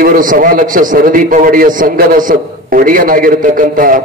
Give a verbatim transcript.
ಇವರು ಸವಾ ಲಕ್ಷ ಸರದೀಪ ಒಡೆಯ ಸಂಘದ ಒಡೆಯನಾಗಿರತಕ್ಕಂತ